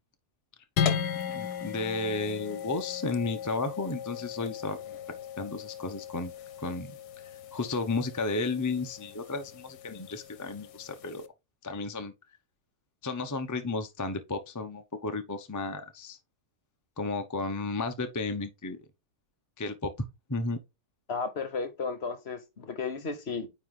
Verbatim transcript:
de voz en mi trabajo, entonces hoy estaba practicando esas cosas con, con justo música de Elvis y otras música en inglés que también me gusta, pero también son, son no son ritmos tan de pop, son un poco ritmos más como con más B P M que, que el pop. Ujú. Ah, perfecto. Entonces, ¿qué dices si